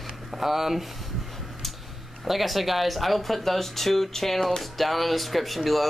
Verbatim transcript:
Um, like I said, guys, I will put those two channels down in the description below.